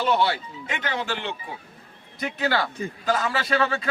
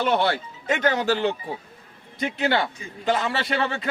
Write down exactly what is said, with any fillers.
ভালো হয়, এটাই আমাদের লক্ষ্য, ঠিক কিনা? তাহলে আমরা সেভাবে